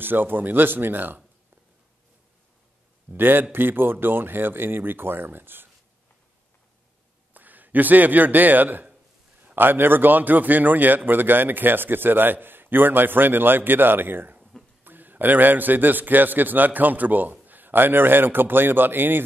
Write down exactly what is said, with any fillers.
yourself for me. Listen to me now. Dead people don't have any requirements. You see, if you're dead, I've never gone to a funeral yet where the guy in the casket said, "I, you weren't my friend in life, get out of here." I never had him say, "This casket's not comfortable." I never had him complain about anything.